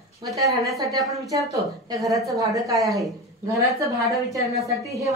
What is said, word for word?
मग त्या राहण्यासाठी आपण विचारतो त्या घराचं भाडं काय आहे, घराचं भाडं विचारण्यासाठी हे